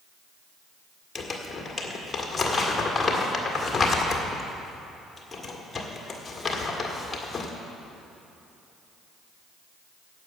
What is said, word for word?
(no speech)